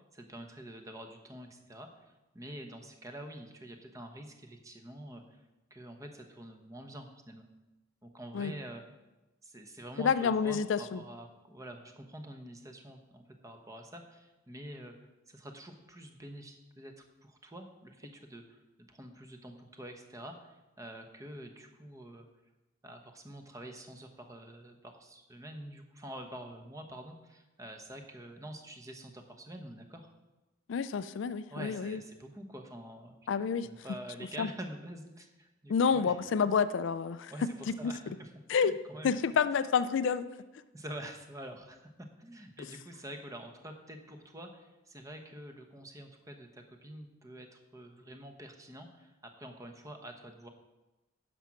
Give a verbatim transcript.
Ça te permettrait de d'avoir du temps et cetera. Mais dans ces cas-là, oui, tu vois, il y a peut-être un risque effectivement, heu, qu'en fait ça tourne moins bien finalement. Donc en Oui. vrai, heu, c'est c'est C'est vraiment à là que toi vient de mon voir par hésitation. rapport à voilà, je comprends ton hésitation en fait par rapport à ça, mais heu, ça sera toujours plus bénéfique peut-être pour toi, le fait, tu vois, de de prendre plus de temps pour toi et cetera, heu, que du coup, heu, bah, forcément travailler cent heures par, heu, par semaine du coup, enfin, heu, par, heu, mois pardon. Heu, c'est vrai que non, si tu disais cent heures par semaine, on est d'accord? Oui, c'est en semaine, oui. Ouais, Oui, oui, c'est oui. c'est beaucoup quoi, enfin, Ah oui, oui, même pas je légal confirme. de base. Du coup, Non, bon après c'est ma boîte alors, heu, ouais, c'est pour du ça, coup c'est bon, quand même. je vais pas me mettre un freedom. Ça va, ça va alors. Mais du coup, c'est vrai que voilà, en tout cas peut-être pour toi, c'est vrai que le conseil en tout cas de ta copine peut être, heu, vraiment pertinent. Après encore une fois, à toi de voir.